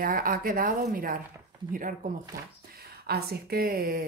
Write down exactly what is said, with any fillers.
Ha, ha quedado, mirar, mirar cómo está. Así es que